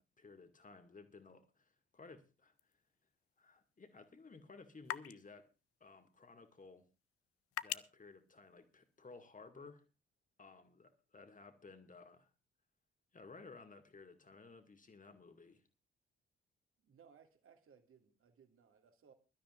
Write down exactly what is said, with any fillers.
period of time. There've been a, quite a, yeah, I think there've been quite a few movies that um, chronicle that period of time, like Pearl Harbor. Um, that that happened, uh, yeah, right around that period of time. I don't know if you've seen that movie. No, actually, actually I didn't. I did not. I saw